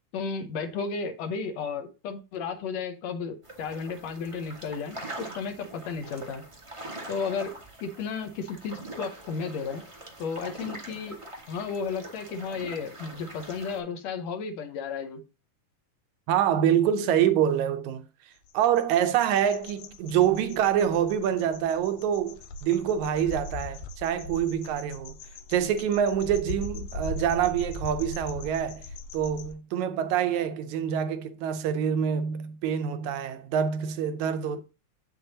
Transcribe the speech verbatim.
तुम बैठोगे अभी और कब रात हो जाए, कब चार घंटे पाँच घंटे निकल जाए, तो समय का पता नहीं चलता है। तो अगर इतना किसी चीज़ को आप समय दे रहे हैं, तो आई थिंक कि हाँ, वो लगता है कि हाँ ये मुझे पसंद है, और वो शायद हॉबी बन जा रहा है जी। हाँ बिल्कुल सही बोल रहे हो तुम। और ऐसा है कि जो भी कार्य हॉबी बन जाता है वो तो दिल को भा ही जाता है, चाहे कोई भी कार्य हो। जैसे कि मैं मुझे जिम अ, जाना भी एक हॉबी सा हो गया है। तो तुम्हें पता ही है कि जिम जाके कितना शरीर में पेन होता है, दर्द से दर्द हो